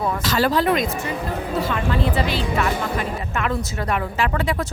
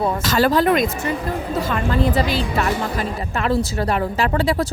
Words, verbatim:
ভালো ভালো রেস্টুরেন্টেও কিন্তু হার মানিয়ে যাবে এই ডাল মাখানিটা। দারুণ ছিল, দারুণ। তারপরে দেখো